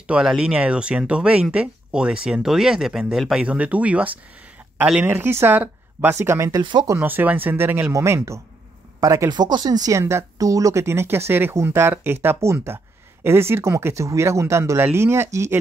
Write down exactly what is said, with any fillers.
a la línea de doscientos veinte o de ciento diez, depende del país donde tú vivas. Al energizar, básicamente el foco no se va a encender en el momento. Para que el foco se encienda, tú lo que tienes que hacer es juntar esta punta. Es decir, como que estuvieras juntando la línea y el